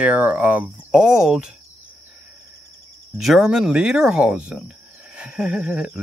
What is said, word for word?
of old German lederhosen.